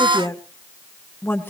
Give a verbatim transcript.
Dear, one